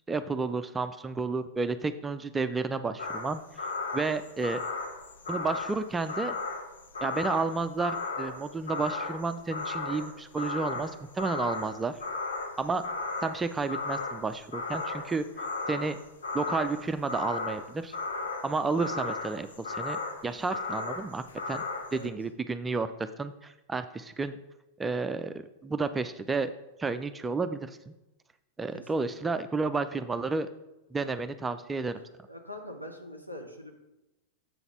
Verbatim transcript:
İşte Apple olur, Samsung olur, böyle teknoloji devlerine başvurman ve e, bunu başvururken de ya beni almazlar e, modunda başvurman senin için iyi bir psikoloji olmaz. Muhtemelen almazlar. Ama sen bir şey kaybetmezsin başvururken. Çünkü seni lokal bir firma da almayabilir. Ama alırsa mesela Apple seni yaşarsın, anladın mı? Hakikaten dediğin gibi bir gün New York'tasın. Ertesi gün e, Budapeşte de çayını içiyor olabilirsin. E, dolayısıyla global firmaları denemeni tavsiye ederim sana. Ya kanka ben şimdi mesela şöyle